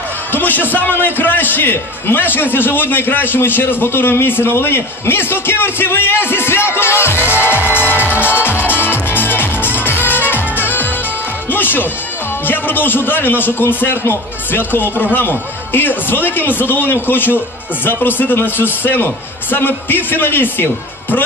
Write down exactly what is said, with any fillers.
Тому що саме найкращі мешканці живуть в найкращому, ще раз повторюю, місці на Волині. Місто Ківерці, ви є зі святом! Ну що, я продовжу далі нашу концертну святкову програму. І з великим задоволенням хочу запросити на цю сцену саме півфіналістів